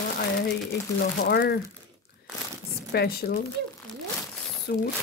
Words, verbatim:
आया है एक लाहौर स्पेशल सूट